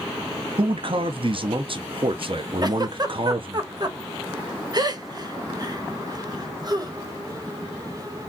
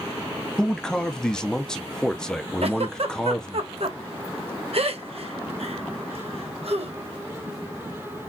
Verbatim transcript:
Who would carve these lumps of quartzite when one could carve them?